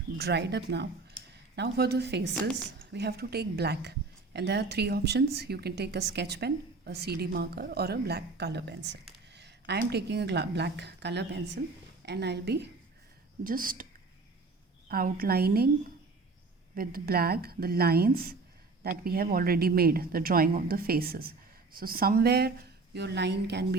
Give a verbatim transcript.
dried up now. Now for the faces, we have to take black, and there are three options. You can take a sketch pen, a C D marker, or a black color pencil. I am taking a black color pencil, and I'll be just outlining with black the lines that we have already made, the drawing of the faces. So somewhere your line can be